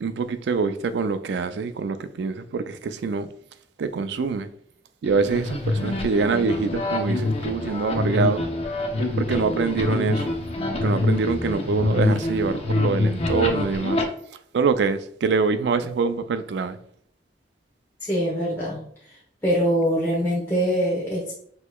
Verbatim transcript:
un poquito egoísta con lo que haces y con lo que piensas, porque es que si no, te consume. Y a veces esas personas que llegan a viejitas, como dices tú, siendo amargados, es porque no aprendieron eso, que no aprendieron que no puede uno dejarse llevar por lo del entorno y demás. ¿No lo crees? Que el egoísmo a veces juega un papel clave. Sí, es verdad, pero realmente es